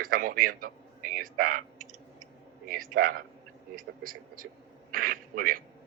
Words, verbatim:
que estamos viendo en esta, en esta, en esta presentación. Muy bien.